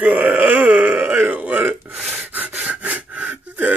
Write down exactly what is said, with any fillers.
God, I don't want to.